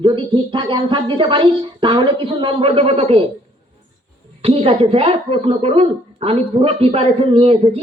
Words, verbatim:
যদি ঠিকঠাক অ্যান্সার দিতে পারিস তাহলে কিছু নম্বর দেবো তোকে। ঠিক আছে স্যার, প্রশ্ন করুন, আমি পুরো প্রিপারেশন নিয়ে এসেছি।